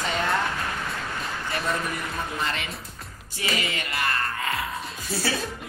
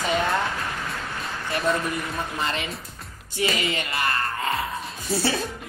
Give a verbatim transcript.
Saya saya baru beli rumah kemarin. Cila.